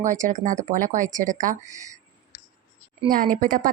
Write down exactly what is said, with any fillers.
കുഴച്ചെടുക്കുന്നത് അതുപോലെ കുഴച്ചെടുക്കാം. ഞാനിപ്പോൾ ഇത്